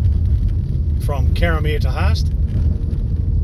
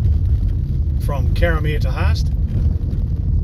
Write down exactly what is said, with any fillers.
from Karamea to Haast.